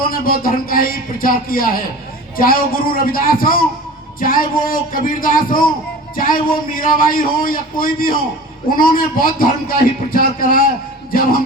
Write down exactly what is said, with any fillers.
ने बौद्ध धर्म का ही प्रचार किया है, चाहे वो गुरु रविदास हो, चाहे वो कबीरदास हो, चाहे वो मीराबाई हो या कोई भी हो, उन्होंने बौद्ध धर्म का ही प्रचार करा है। जब हम